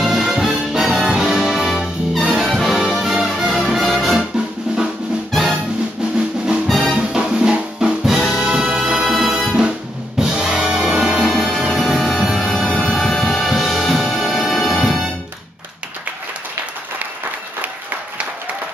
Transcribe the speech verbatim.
(no speech)